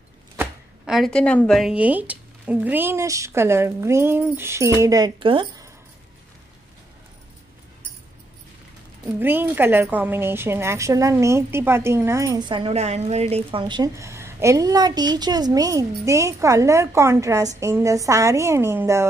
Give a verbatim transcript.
அடுத்து number eight, greenish color, green shade இருக்கு. green color combination. ஆக்சுவலா நேத்தி பாத்தீங்கன்னா என் சன்னோட annual day function எல்லா டீச்சர்ஸ்மே இதே கலர் கான்ட்ராஸ்ட் இந்த saree and இந்த